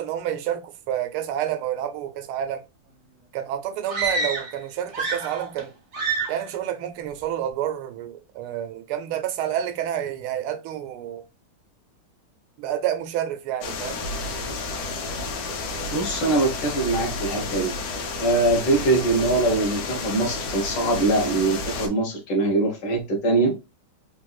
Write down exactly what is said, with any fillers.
ان هم يشاركوا في كاس عالم او يلعبوا كاس عالم. كان اعتقد هم لو كانوا شاركوا في كاس عالم كان، يعني مش هقول لك ممكن يوصلوا لادوار آه، جامده، بس على الاقل كانوا هي- هيأدوا بأداء مشرف يعني، فاهم. بص انا بتفق معاك في الحته دي. آه، فكره ان هو لو منتخب مصر كان صعد، لا منتخب مصر كان هيروح في حته تانية.